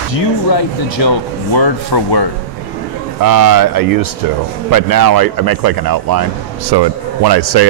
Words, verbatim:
Do you write the joke word for word? Uh, I used to, but now I, I make like an outline, so it, when I say it,